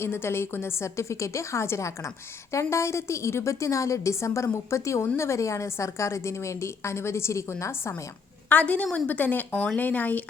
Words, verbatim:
എന്ന് തെളിയിക്കുന്ന സർട്ടിഫിക്കറ്റ് ഹാജരാക്കണം. രണ്ടായിരത്തി ഇരുപത്തിനാല് ഡിസംബർ മുപ്പത്തി ഒന്ന് വരെയാണ് സർക്കാർ ഇതിനു വേണ്ടി അനുവദിച്ചിരിക്കുന്ന സമയം. അതിനു മുൻപ് തന്നെ ഓൺലൈനായി